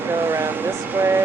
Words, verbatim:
Go around this way.